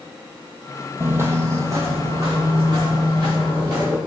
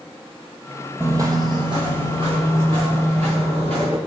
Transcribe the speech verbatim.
(no speech)